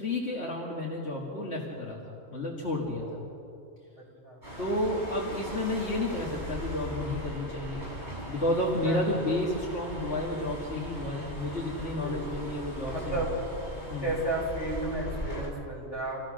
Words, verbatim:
Three के around मैंने job को लेफ्ट करा था, मतलब छोड़ दिया था। तो अब इसमें मैं ये नहीं कह सकता कि जॉब नहीं करनी चाहिए, बिकॉज ऑफ मेरा जो बेस स्ट्रॉन्ग हुआ है वो जॉब से ही हुआ है, मुझे जितनी नॉलेज मिली है वो जॉब से। जैसे आप फील्ड में एक्सपीरियंस मिलता है